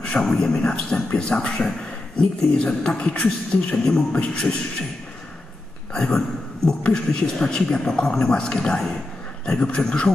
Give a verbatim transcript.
Żałujemy na wstępie zawsze. Nigdy nie jest taki czysty, że nie mógł być czystszy. Dlatego Bóg pyszny się spłaciwia, pokorny łaskę daje. Dlatego przed duszą